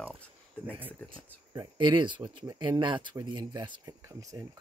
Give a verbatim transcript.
that makes right. the difference. Right. It is, what's, and that's where the investment comes in.